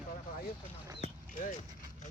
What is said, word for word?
Kalau air kena.